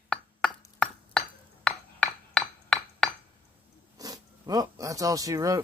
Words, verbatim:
Well, that's all she wrote.